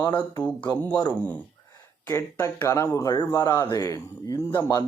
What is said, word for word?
தூக்கம் வரும், கெட்ட கனவுகள் வராது. இந்த மந்திரம்